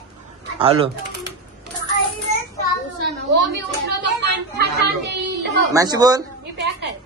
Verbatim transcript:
आलो मॅशी बोल.